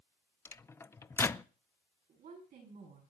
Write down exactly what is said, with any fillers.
One thing more.